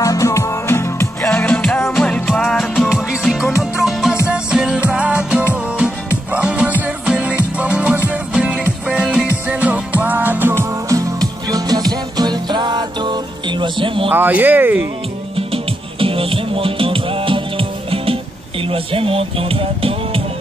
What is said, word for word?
te agrandamos el cuarto. Y si con otro pasas el rato, vamos a ser feliz, vamos a ser feliz, felices los cuatro. Yo te acepto el trato y lo hacemos. Ay, ay. Y lo hacemos todo rato, y lo hacemos todo rato.